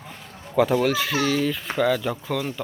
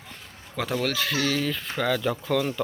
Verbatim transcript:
কথা বলছি যখন